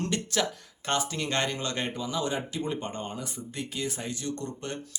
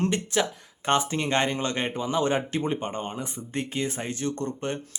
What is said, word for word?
അമ്പിച്ച കാസ്റ്റിങ്ങും കാര്യങ്ങളൊക്കെ ആയിട്ട് വന്ന ഒരു അടിപൊളി പടമാണ്. സിദ്ദിഖ്, സൈജു കുറുപ്പ്,